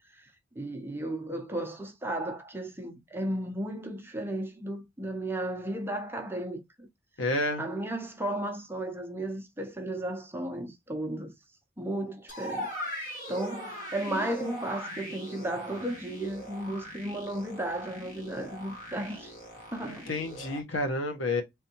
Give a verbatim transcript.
E e eu eu tô assustada, porque, assim, é muito diferente do da minha vida acadêmica. É. As minhas formações, as minhas especializações, todas, muito diferente. Então, é mais um passo que eu tenho que dar todo dia em busca de uma novidade, uma novidade, uma novidade. Entendi, caramba, é